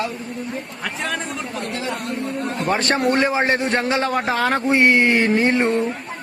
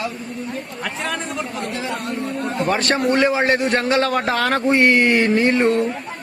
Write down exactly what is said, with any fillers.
వర్షం ఊళ్ళే పడలేదు, జంగల్లో పడ్డ ఆనకు ఈ నీళ్లు